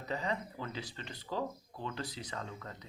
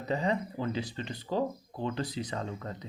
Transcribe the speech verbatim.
करते हैं उन डिस्प्यूट्स को कोर्ट सी चालू करते हैं।